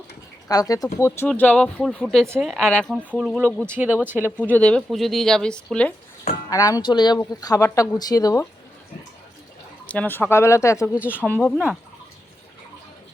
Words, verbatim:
কালকে তো প্রচুর জবা ফুল ফুটেছে, আর এখন ফুলগুলো গুছিয়ে দেবো। ছেলে পুজো দেবে, পুজো দিয়ে যাবে স্কুলে, আর আমি চলে যাবো, ওকে খাবারটা গুছিয়ে দেবো, কেন সকালবেলা তো এত কিছু সম্ভব না।